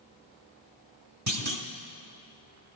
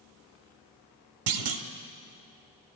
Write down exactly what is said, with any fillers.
(no speech)